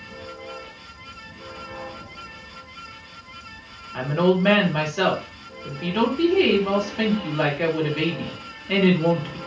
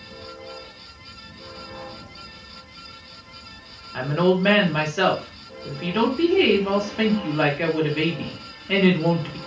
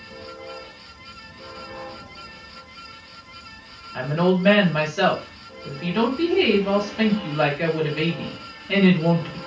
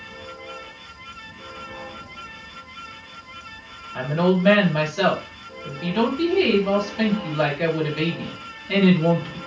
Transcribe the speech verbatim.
I'm an old man myself. If you don't behave, I'll spank you like I would a baby. And it won't be